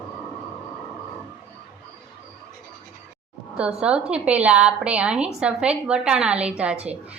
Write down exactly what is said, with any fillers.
તો સૌથી પહેલાં આપણે અહીં સફેદ વટાણા લીધા છે,